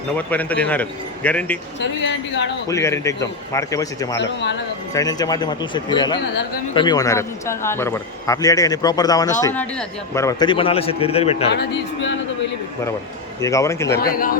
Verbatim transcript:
नव्वद पर्यंत देणार आहेत. गॅरंटी फुल गॅरंटी एकदम मार्के बसीचे मालक चॅनलच्या माध्यमातून शेतकऱ्याला कमी होणार आहेत. बरोबर. आपली या ठिकाणी प्रॉपर दावा नसते. बरोबर. कधी पण आलं शेतकरी तरी भेटणार. बरोबर. हे गावरान किल्लर का